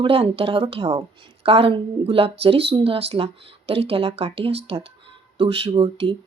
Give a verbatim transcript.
थोड्या अंतरावर ठेवावं, कारण गुलाब जरी सुंदर असला तरी त्याला काटे असतात. तुळशीभोवती